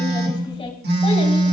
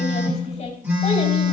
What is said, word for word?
Una vez dice, hola amigo.